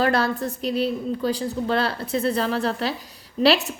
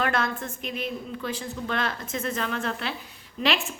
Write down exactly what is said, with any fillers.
Word answers के लिए इन questions को बड़ा अच्छे से जाना जाता है। नेक्स्ट